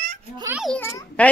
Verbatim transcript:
Hey.